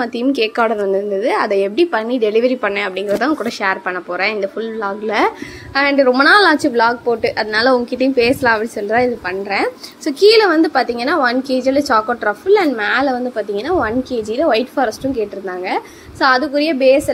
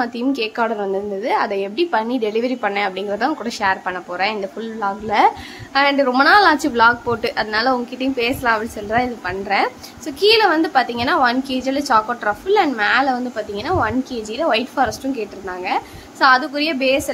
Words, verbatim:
Theme cake order வந்திருந்தது. அதை எப்படி பண்ணி டெலிவரி பண்ணேன் அப்படிங்கறத கூட ஷேர் பண்ண போறேன் இந்த ஃபுல் vlogல. அண்ட் ரொம்ப நாள் ஆச்சு vlog போட்டு, அதனால உங்ககிட்டயும் பேசலாம் அப்படின்னு சொல்லிட்டு இது பண்றேன். ஸோ கீழே வந்து பாத்தீங்கன்னா ஒன் கேஜில சாக்கோ ட்ரஃபிள் அண்ட் மேல வந்து பாத்தீங்கன்னா ஒன் கேஜில ஒயிட் ஃபாரஸ்டும் கேட்டிருந்தாங்க. ஸோ அதுக்குரிய பேஸ்